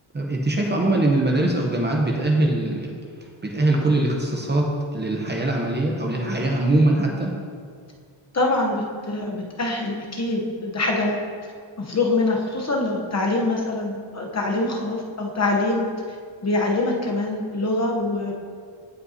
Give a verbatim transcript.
طب أنتِ شايفة عمومًا إن المدارس أو الجامعات بتأهِّل بتأهِّل كل الاختصاصات للحياة العملية أو للحياة عمومًا حتى؟ طبعًا بت بتأهِّل أكيد، ده حاجة مفروغ منها، خصوصًا لو التعليم مثلًا تعليم خاص أو تعليم بيعلّمك كمان لغة و